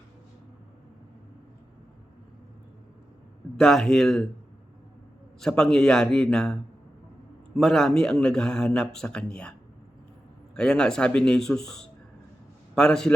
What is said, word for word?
Dahil sa pangyayari na marami ang naghahanap sa Kanya. Kaya nga sabi ni Jesus, para sila